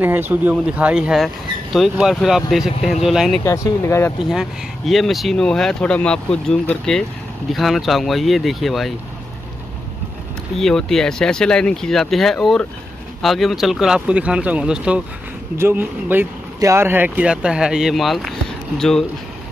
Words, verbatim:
इस वीडियो में दिखाई है। तो एक बार फिर आप देख सकते हैं जो लाइनें कैसे लगाई जाती हैं। ये मशीन वो है, थोड़ा मैं आपको जूम करके दिखाना चाहूँगा। ये देखिए भाई, ये होती है ऐसे ऐसे लाइनिंग खींची जाती है। और आगे मैं चलकर आपको दिखाना चाहूँगा दोस्तों, जो भाई तैयार है किया जाता है ये माल, जो